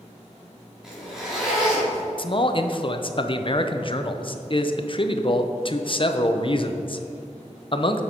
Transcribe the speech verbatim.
Small influence of the American journals is attributable to several reasons. Among